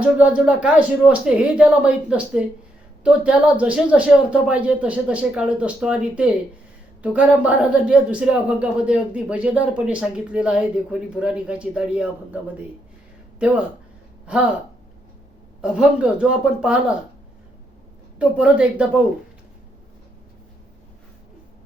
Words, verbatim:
आजूबाजूला काय सुरू असते हे त्याला माहीत नसते. तो त्याला जसे जसे अर्थ पाहिजे तसे तसे काढत असतो. आणि ते तुकाराम महाराजांनी दुसऱ्या अभंगामध्ये अगदी मजेदारपणे सांगितलेलं आहे, देखोनी पुराणिकाची दाढी या अभंगामध्ये. तेव्हा हा अभंग जो आपण पाहला तो परत एकदा पाहू.